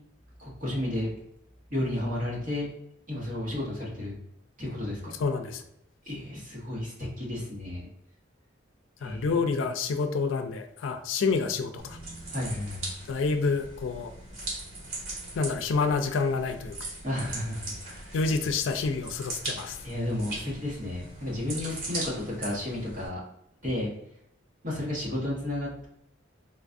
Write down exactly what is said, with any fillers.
ごご趣味で料理にハマられて、今それをお仕事されてるっていうことですか？そうなんです。えー、すごい素敵ですね。料理が仕事なんで、あ、趣味が仕事か。はいはいはい。だいぶこう、なんだろう、暇な時間がないというか、充実した日々を過ごしてます。いや、でも素敵ですね。なんか自分の好きなこととか趣味とかで、まあそれが仕事につながっ